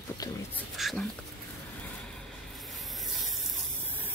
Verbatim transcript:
Путается в шланг.